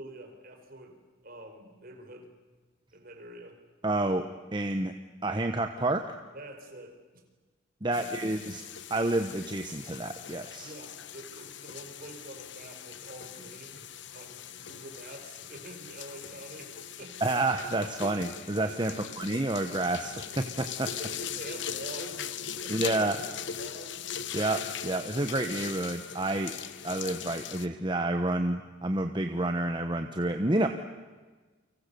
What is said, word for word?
affluent um, neighborhood in that area. Oh, in uh, Hancock Park? That's it. That is, I live adjacent to that, yes. Yeah, it's, it's the one place on the map that's all green on Google Maps in L A County. Ah, that's funny. Does that stand for money or grass? Yeah. Yeah, yeah. It's a great neighborhood. I I live right adjacent to that. I run, I'm a big runner and I run through it. And you know,